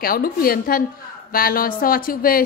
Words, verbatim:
kéo đúc liền thân và lò xo chữ V